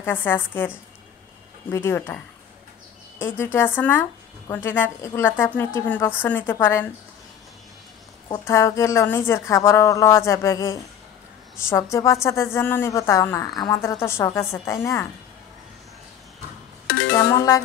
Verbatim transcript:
কাছে আজকের ভিডিওটা এই দুইটা আছে না কন্টেনার, এগুলাতে আপনি টিফিন বক্সও নিতে পারেন, কোথাও গেলেও নিজের খাবারও লওয়া যায় ব্যাগে। সব যে বাচ্চাদের জন্য নিব তাও না, আমাদেরও তো শখ আছে, তাই না? কেমন লাগে